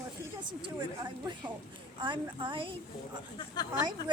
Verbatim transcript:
If he doesn't do it, I will. I'm, I, I will.